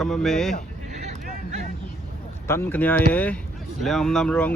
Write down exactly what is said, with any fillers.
Kami may tan kanya eh liang nam rong